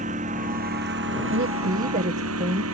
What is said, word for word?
Can it be that it's home?